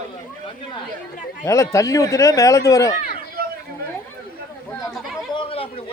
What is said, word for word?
மேலே தண்ணி ஊற்றுனா மேலேருந்து வரும்.